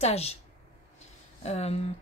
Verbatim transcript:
sage. Euh,